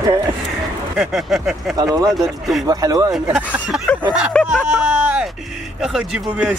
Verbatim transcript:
قالوا والله دا جبتو بحلوان. يا اخي تجيبوا بها